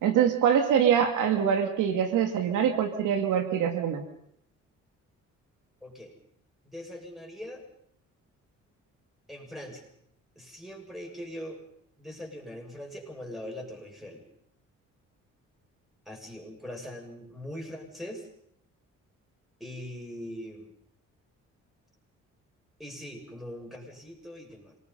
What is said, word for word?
Entonces, ¿cuál sería el lugar al que irías a desayunar y cuál sería el lugar que irías a comer? Ok. Desayunaría en Francia. Siempre he querido desayunar en Francia como al lado de la Torre Eiffel. Así, un croissant muy francés y, y sí, como un cafecito y demás.